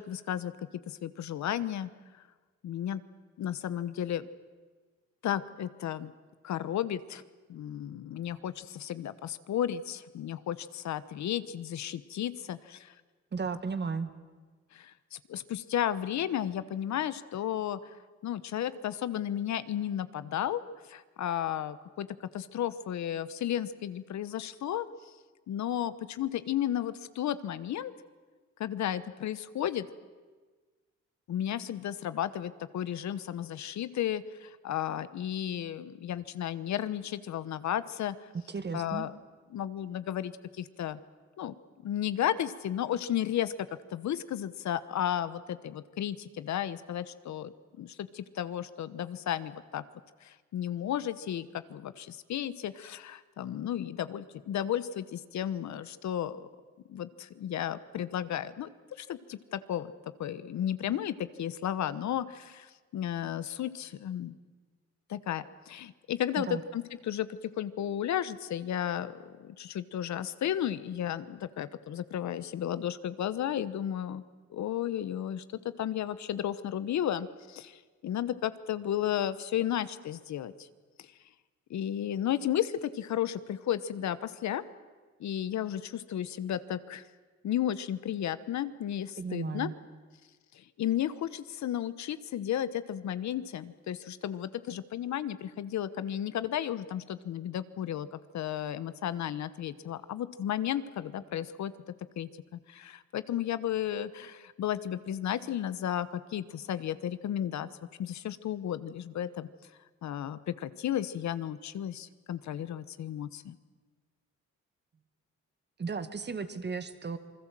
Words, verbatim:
высказывает какие-то свои пожелания. Меня на самом деле так это коробит. Мне хочется всегда поспорить, мне хочется ответить, защититься. Да, понимаю. Сп- Спустя время я понимаю, что ну, человек-то особо на меня и не нападал, а, какой-то катастрофы вселенской не произошло, но почему-то именно вот в тот момент, когда это происходит, у меня всегда срабатывает такой режим самозащиты, а, и я начинаю нервничать, волноваться, Интересно. а, могу наговорить каких-то, ну, не гадостей, но очень резко как-то высказаться о вот этой вот критике, да, и сказать, что что-то типа того, что да вы сами вот так вот не можете, и как вы вообще спеете, там, ну и довольте- довольствуйтесь тем, э, что вот я предлагаю. Ну, ну, что-то типа такого, такой, не прямые такие слова, но э, суть эм, такая. И когда вот Да. этот конфликт уже потихоньку уляжется, я чуть-чуть тоже остыну, и я такая потом закрываю себе ладошкой глаза и думаю, ой-ой-ой, что-то там я вообще дров нарубила, и надо как-то было все иначе-то сделать. И, но эти мысли такие хорошие приходят всегда опосля, и я уже чувствую себя так не очень приятно, не Понимаю. стыдно. И мне хочется научиться делать это в моменте. То есть, чтобы вот это же понимание приходило ко мне не когда я уже там что-то набедокурила, как-то эмоционально ответила, а вот в момент, когда происходит вот эта критика. Поэтому я бы была тебе признательна за какие-то советы, рекомендации, в общем, за все что угодно, лишь бы это а, прекратилось, и я научилась контролировать свои эмоции. Да, спасибо тебе, что